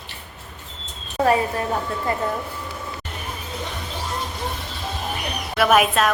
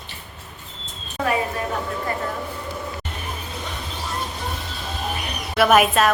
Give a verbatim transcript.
बाबाकडे भाईचा